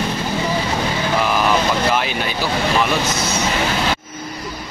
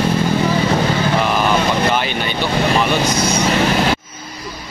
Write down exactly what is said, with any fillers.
uh, pagkain na ito, mga lods.